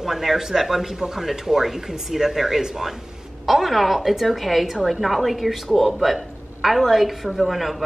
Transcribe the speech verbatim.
one there so that when people come to tour, you can see that there is one. All in all, it's okay to like not like your school, but I like for Villanova